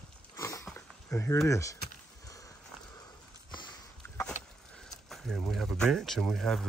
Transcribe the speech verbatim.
And here it is. And we have a bench and we have